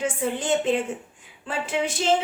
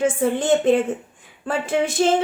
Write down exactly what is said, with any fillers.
சொல்லிய பிறகு மற்ற விஷயங்கள்